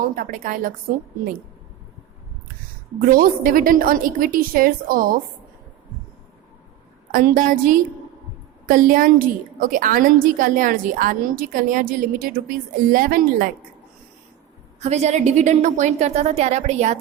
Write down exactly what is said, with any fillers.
Amount આપણે કાંઈ લખશું નહીં. Gross dividend on equity shares of અંદાજી Kalyanji, okay, Anandji Kalyanji, Anandji Kalyanji limited rupees eleven lakh. હવે જ્યારે ડિવિડન્ડનો પોઈન્ટ કરતા હતા ત્યારે આપણે યાદ